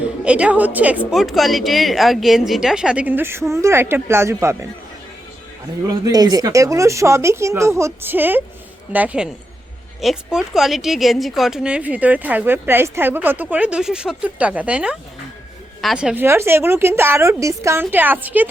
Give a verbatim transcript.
এটা হচ্ছে এক্সপোর্ট কোয়ালিটির গেঞ্জিটা, সাথে কিন্তু সুন্দর একটা প্লাজো পাবেন। এই যে এগুলো সবই কিন্তু হচ্ছে দেখেন এক্সপোর্ট কোয়ালিটি গেঞ্জি কটনের ভিতরে থাকবে। প্রাইস থাকবে কত করে? দুশো সত্তর টাকা, তাই না? আচ্ছা ভিউয়ার্স, এগুলো কিন্তু আরও ডিসকাউন্টে আজকে